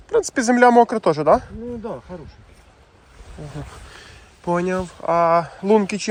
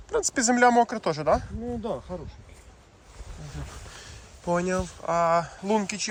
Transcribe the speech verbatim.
В принципі, земля мокра теж, так? Да? Ну так, да, хороша. Ага. Поняв. А лунки чим